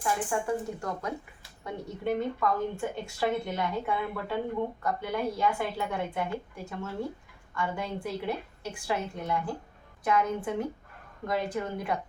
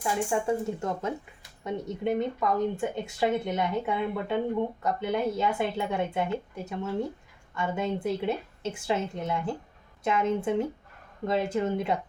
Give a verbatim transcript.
साडेसातच घेतो आपण, पण इकडे मी पाव इंच एक्स्ट्रा घेतलेला आहे, कारण बटन हुक आपल्याला या साईडला करायचं आहे, त्याच्यामुळे मी अर्धा इंच इकडे एक्स्ट्रा घेतलेला आहे. चार इंच मी गळ्याची रुंदी टाकते.